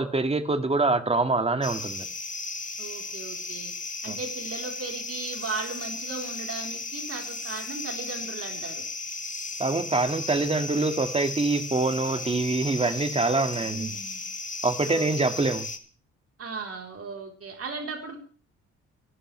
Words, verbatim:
పెరిగే కొద్దీ కూడా ఆ ట్రామా అలానే ఉంటుంది. ఓకే. ఓకే. ఆ! అంటే పిల్లలు పెరిగి వాళ్ళు మంచిగా ఉండడానికి సగం కారణం తల్లిదండ్రులంటారు. సగం కారణం తల్లిదండ్రులు, సొసైటీ, ఫోను, టీవీ ఇవన్నీ చాలా ఉన్నాయండి. ఒకటేని ఏం ఓకే. చెప్పలేము. ఆ! ఓకే. అలాంటప్పుడు